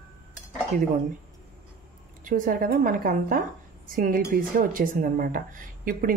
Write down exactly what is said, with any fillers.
ఇదిగోండి చూసారు కదా, మనకంతా సింగిల్ పీస్లో వచ్చేసింది అనమాట. ఇప్పుడు